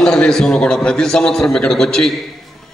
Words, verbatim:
ఆంధ్రదేశంలో కూడా ప్రతి సంవత్సరం ఇక్కడికి వచ్చి